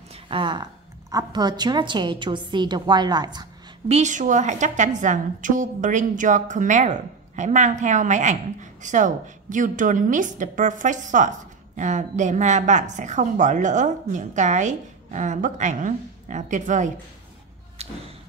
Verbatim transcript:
uh, opportunity to see the wildlife. Be sure hãy chắc chắn rằng to bring your camera. Hãy mang theo máy ảnh. So you don't miss the perfect shot. Uh, để mà bạn sẽ không bỏ lỡ những cái uh, bức ảnh uh, tuyệt vời.